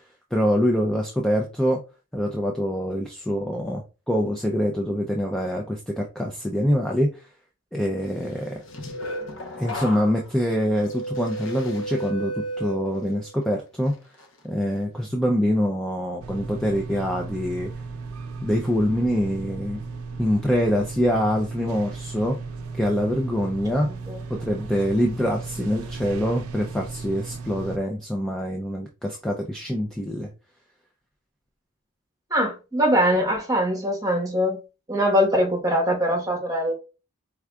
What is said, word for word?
però lui lo aveva scoperto, aveva trovato il suo covo segreto dove teneva queste carcasse di animali e, e, insomma mette tutto quanto alla luce quando tutto viene scoperto. Eh, questo bambino con i poteri che ha di, dei fulmini, in preda sia al rimorso che alla vergogna, potrebbe librarsi nel cielo per farsi esplodere, insomma, in una cascata di scintille. Ah, va bene, ha senso, ha senso. Una volta recuperata però sua sorella.